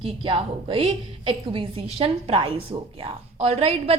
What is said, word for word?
कि क्या हो गई, एक्विजिशन प्राइस हो गया। ऑलराइट